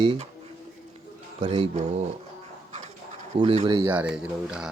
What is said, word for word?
ပရိတ်ပေါ့ကိုလေးပရိတ်ရတယ်ကျွန်တော်တို့ဒါ